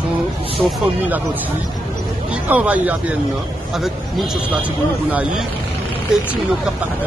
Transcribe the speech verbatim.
Son famille là qui envahit la P N avec une chose là, qui est naïve et qui nous capte.